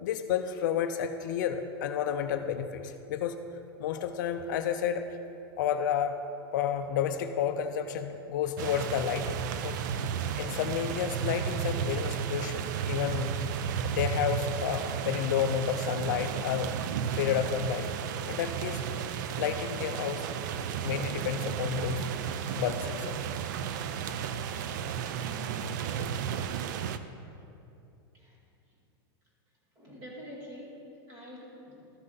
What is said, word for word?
These bulbs provides a clear environmental benefits because most of the time, as I said, our uh, uh, domestic power consumption goes towards the light. In some areas, lighting is very much crucial. Even they have a very low amount of sunlight or period of sunlight. In that case, lighting here also mainly depends upon those bulbs. Definitely. And